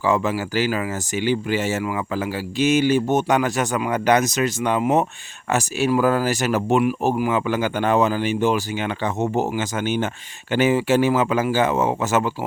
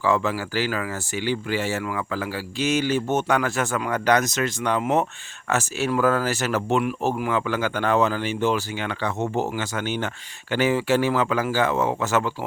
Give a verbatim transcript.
kaubang nga trainer nga si Libre. Ayan mga palangga, gilibutan na siya sa mga dancers na mo, as in mura na, na siyang nabunog mga palangga, tanawa na nindol singa nakahubo nga sanina kani kani mga palangga. Wa ko kasabot kung